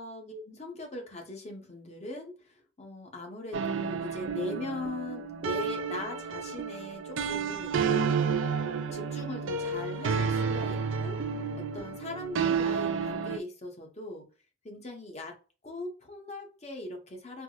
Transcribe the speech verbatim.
적인 성격을 가지신 분들은 어 아무래도 이제 내면 내 나 자신에 쪼끔 어 집중을 더 잘하실 수가 있고 어떤 사람들과의 관계에 있어서도 굉장히 얕고 폭넓게 이렇게 살아